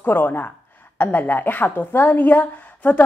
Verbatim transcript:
كورونا. أما اللائحة الثانية فتهدف